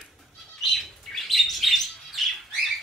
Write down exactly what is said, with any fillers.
(no speech)